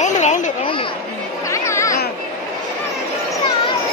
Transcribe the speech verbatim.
round round round